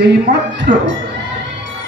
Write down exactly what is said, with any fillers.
এই মাত্র